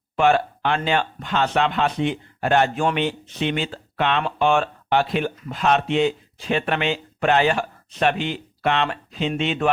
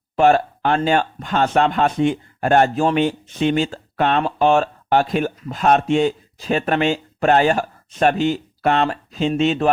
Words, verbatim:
पर अन्य भाषाभाषी राज्यों में सीमित काम और अखिल भारतीय क्षेत्र में प्रायः सभी काम हिंदी द्वारा